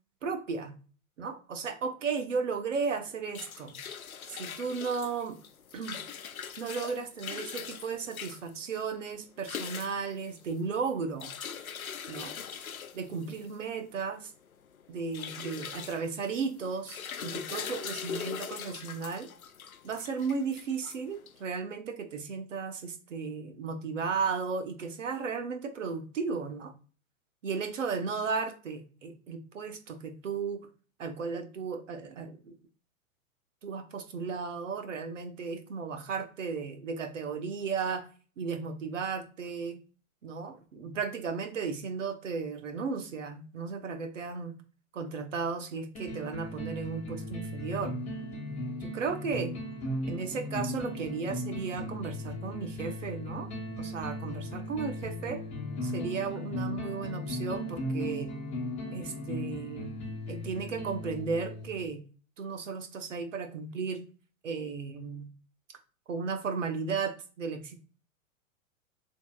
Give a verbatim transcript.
propia, ¿no? O sea, ok, yo logré hacer esto. Si tú no, no logras tener ese tipo de satisfacciones personales, de logro, ¿no? De cumplir metas, de, de atravesar hitos en tu propio crecimiento profesional, va a ser muy difícil realmente que te sientas este, motivado y que seas realmente productivo, ¿no? Y el hecho de no darte el, el puesto que tú, al cual tú, al, al, tú has postulado, realmente es como bajarte de, de categoría y desmotivarte, ¿no? Prácticamente diciéndote renuncia, no sé para qué te han contratado si es que te van a poner en un puesto inferior. Yo creo que en ese caso lo que haría sería conversar con mi jefe, ¿no? O sea, conversar con el jefe sería una muy buena opción porque este, él tiene que comprender que tú no solo estás ahí para cumplir eh, con una formalidad del exitoso